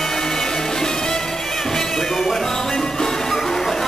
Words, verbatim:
We're going on.